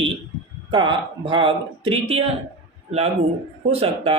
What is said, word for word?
का भाग तृतीय लागू हो सकता